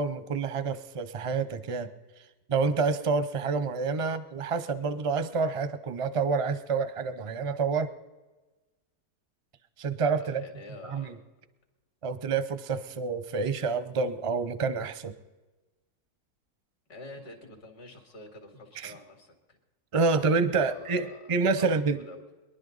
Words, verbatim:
من كل حاجة في في حياتك يعني. لو انت عايز تطور في حاجة معينة، على حسب برضه، لو عايز تطور حياتك كلها طور، عايز تطور حاجة معينة طور، عشان تعرف تلاقي يعني فرصة هي عمل، أو تلاقي فرصة في في عيشة أفضل أو مكان أحسن. يعني انت بتنمي شخصية كده، بتحاول تشتغل على نفسك. اه طب انت، آه، ايه ايه مثلا فدي دل... مفيدة أوي.